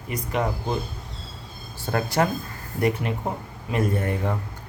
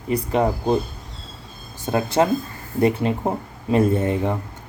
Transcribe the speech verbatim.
इसका आपको संरक्षण देखने को मिल जाएगा।